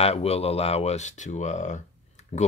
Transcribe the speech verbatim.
that will allow us to uh, go